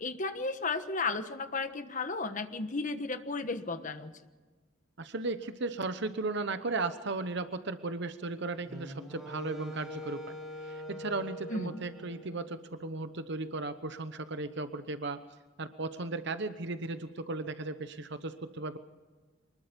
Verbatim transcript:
এটা নিয়ে সরাসরি আলোচনা করা কি ভালো নাকি ধীরে ধীরে পরিবেশ বদলানো উচিত? আসলে এক্ষেত্রে সরাসরি তুলনা না করে আস্থা ও নিরাপত্তার পরিবেশ তৈরি করাটাই কিন্তু সবচেয়ে ভালো এবং কার্যকর উপায়। এছাড়াও নিজেদের হুম। মধ্যে একটু ইতিবাচক ছোট মুহূর্ত তৈরি করা, প্রশংসা করে একে অপরকে বা তার পছন্দের কাজে ধীরে ধীরে যুক্ত করলে দেখা যাবে সে স্বতঃস্ফূর্তভাবে